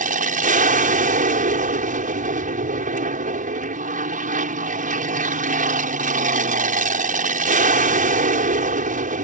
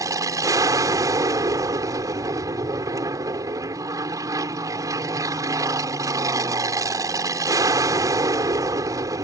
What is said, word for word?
(no speech)